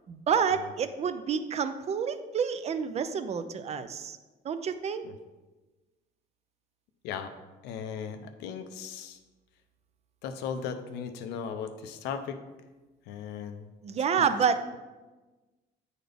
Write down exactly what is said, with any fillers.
but it would be completely invisible to us. Don't you think? Mm. Yeah, and I think s- that's all that we need to know about this topic. And see you Yeah, next but time.